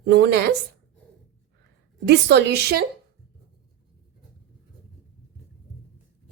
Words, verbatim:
known as this solution